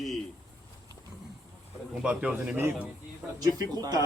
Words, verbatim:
de combater os inimigos, dificultar